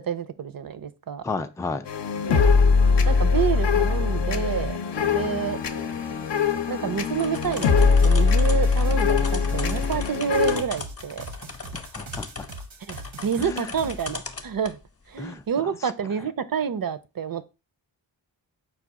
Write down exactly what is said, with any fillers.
対出てくるじゃないですか。はいはい。なんかビール頼んで、でなんか水飲みたいなって水頼んだりさってにひゃくはちじゅうえんぐらいして水高みたいなヨーロッパって水高いんだって思っ